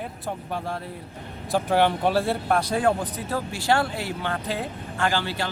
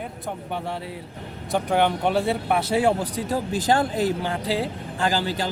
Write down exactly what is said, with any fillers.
চকবাজারের চট্টগ্রাম কলেজের পাশেই অবস্থিত বিশাল এই মাঠে আগামীকাল